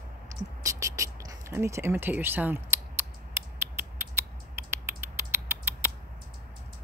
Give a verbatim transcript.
I need to imitate your sound.